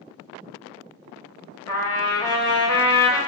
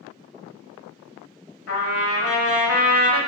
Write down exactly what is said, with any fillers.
(no speech)